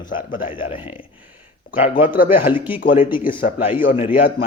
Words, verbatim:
अनुसार बताए जा रहे हैं। गौरतलब है हल्की क्वालिटी की सप्लाई और निर्यात